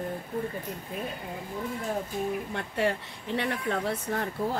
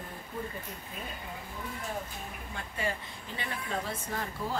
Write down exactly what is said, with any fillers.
கூடு கட்டியிருக்கு. முருங்கை பூ மற்ற என்னென்ன ஃப்ளவர்ஸ்லாம் இருக்கோ